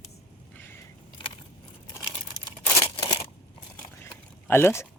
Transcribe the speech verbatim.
आलंस